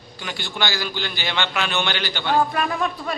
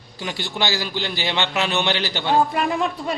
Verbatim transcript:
কিছুক্ষণ আগে যেন কইলেন যে প্রাণেও মারে লইতে পারে, প্রাণে মারতে পারে।